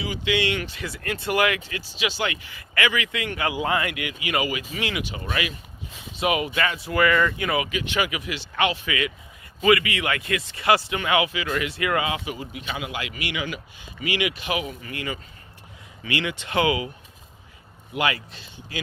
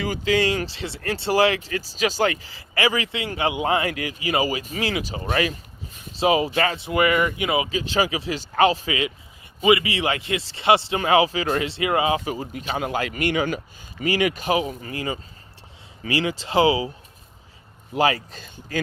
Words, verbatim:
do things, his intellect, it's just like everything aligned it, you know, with Minato, right? So that's where, you know, a good chunk of his outfit would be like his custom outfit, or his hero outfit would be kind of like Mina, Minato, Mina, Minato, like in